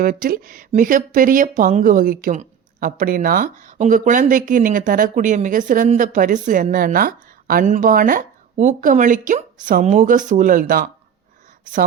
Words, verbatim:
இவற்றில் மிகப்பெரிய பங்கு வகிக்கும். அப்படின்னா உங்கள் குழந்தைக்கு நீங்கள் தரக்கூடிய மிக சிறந்த பரிசு என்னன்னா அன்பான ஊக்கமளிக்கும் சமூக சூழல் தான்.